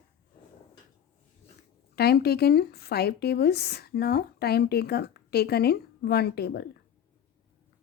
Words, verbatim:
Time taken in five tables. Now time taken taken in one table.